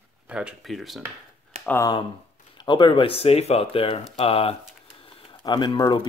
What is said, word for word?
Patrick Peterson. Um, I hope everybody's safe out there. Uh, I'm in Myrtle Beach.